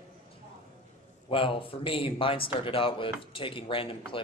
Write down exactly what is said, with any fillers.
Well, for me, mine started out with taking random clips